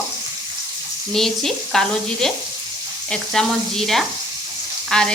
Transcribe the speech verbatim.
নিয়েছি কালো জিরে, এক চামচ জিরা, আর